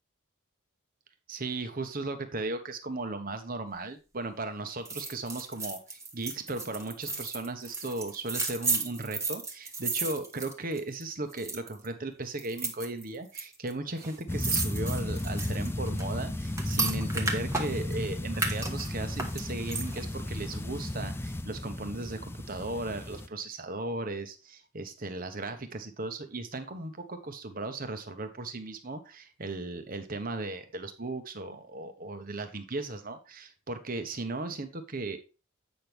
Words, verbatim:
Sí, justo es lo que te digo que es como lo más normal. Bueno, para nosotros que somos como geeks, pero para muchas personas esto suele ser un, un reto. De hecho, creo que eso es lo que, lo que enfrenta el P C Gaming hoy en día, que hay mucha gente que se subió al, al tren por moda sin entender que eh, en realidad los que hacen P C Gaming es porque les gusta los componentes de computadora, los procesadores, este, las gráficas y todo eso, y están como un poco acostumbrados a resolver por sí mismo el, el tema de, de los bugs o, o- o de las limpiezas, ¿no? Porque si no, siento que